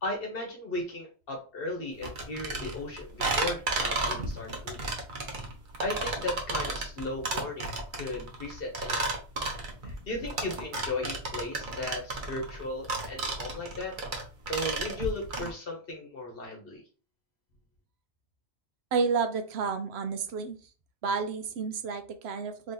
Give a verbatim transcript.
I imagine waking up early and hearing the ocean before the clouds really start moving. I think that kind of slow morning could reset anything. Do you think you'd enjoy a place that's spiritual and calm like that? Or would you look for something more lively? I love the calm, honestly. Bali seems like the kind of